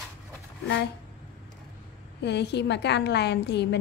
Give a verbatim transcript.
Đây. Thì khi mà các anh làm thì mình